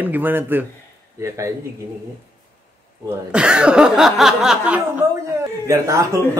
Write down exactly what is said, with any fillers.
Gimana tuh? Ya kayaknya gini gini. Wah. Cium baunya. Biar tahu.